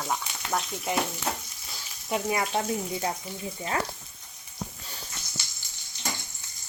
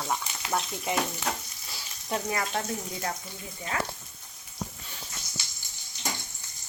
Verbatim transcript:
मला, बाकी काही नाही. तर मी आता भेंडी टाकून घेते. हा